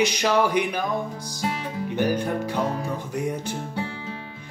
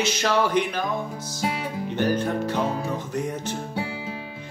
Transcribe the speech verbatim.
Ich schau hinaus, die Welt hat kaum noch Werte.